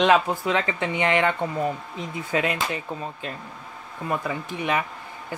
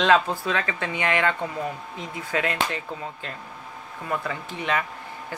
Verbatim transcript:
La postura que tenía era como indiferente, como que, como tranquila.